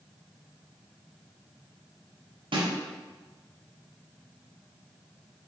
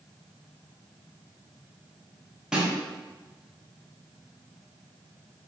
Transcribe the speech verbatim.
(no speech)